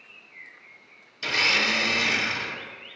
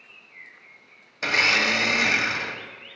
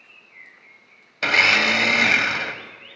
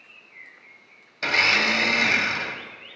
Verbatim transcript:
(no speech)